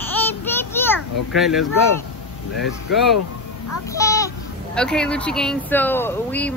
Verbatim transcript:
a video. Okay, let's go. Let's go. Okay. Okay, Luchi gang. So we